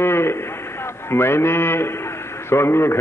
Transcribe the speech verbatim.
मैंने स्वामी